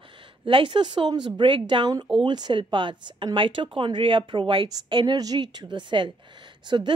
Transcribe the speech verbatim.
Lysosomes break down old cell parts and mitochondria provides energy to the cell. So this